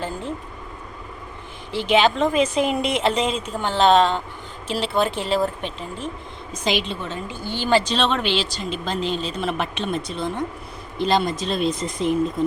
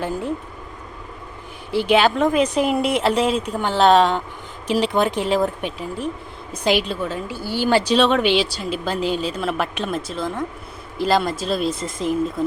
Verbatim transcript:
అండి ఈ గ్యాప్లో వేసేయండి. అదే రీతిగా మళ్ళీ కిందకి వరకు వెళ్ళే వరకు పెట్టండి. ఈ సైడ్లు కూడా అండి ఈ మధ్యలో కూడా వేయొచ్చండి, ఇబ్బంది ఏం లేదు. మన బట్టల మధ్యలోన ఇలా మధ్యలో వేసేసేయండి.